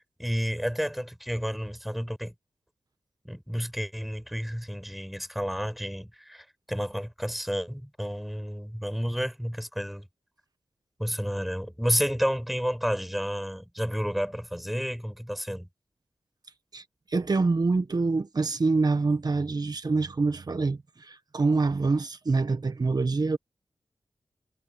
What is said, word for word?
E até tanto que agora no mestrado eu tô, bem- busquei muito isso, assim, de escalar, de ter uma qualificação. Então, vamos ver como que as coisas funcionarão. Você, então, tem vontade? Já, já viu o lugar para fazer? Como que tá sendo? Eu tenho muito, assim, na vontade, justamente como eu te falei, com o avanço, né, da tecnologia,